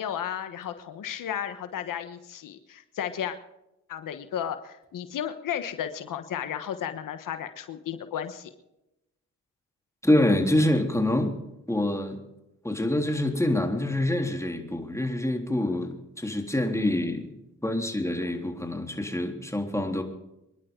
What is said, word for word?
友啊，然后同事啊，然后大家一起在这样这样的一个已经认识的情况下，然后再慢慢发展出一定的关系。对，就是可能我我觉得就是最难的就是认识这一步，认识这一步就是建立关系的这一步，可能确实双方都